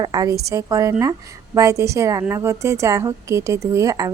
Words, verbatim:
আর ইচ্ছাই করে না বাড়িতে এসে রান্না করতে। যাই হোক কেটে ধুয়ে আমি